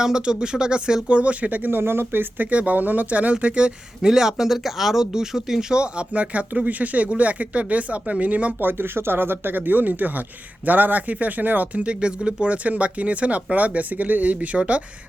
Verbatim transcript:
আমরা চব্বিশশো টাকা সেল করব সেটা কিন্তু অন্যান্য পেজ থেকে বা অন্যান্য চ্যানেল থেকে নিলে আপনাদেরকে আরও দুশো তিনশো আপনার ক্ষেত্র বিশেষে এগুলো এক একটা ড্রেস আপনার মিনিমাম পঁয়ত্রিশশো চার হাজার টাকা দিয়েও নিতে হয়। যারা রাখি ফ্যাশনের অথেন্টিক ড্রেসগুলি পরেছেন বা কিনেছেন আপনারা বেসিক্যালি এই বিষয়টা